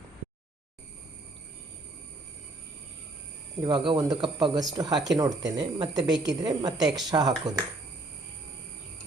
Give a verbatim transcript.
ಇವಾಗ ಒಂದು ಕಪ್ ಆಗೋಷ್ಟು ಹಾಕಿ ನೋಡ್ತೇನೆ, ಮತ್ತೆ ಬೇಕಿದ್ರೆ ಮತ್ತೆ ಎಕ್ಸ್ಟ್ರಾ ಹಾಕೋದು.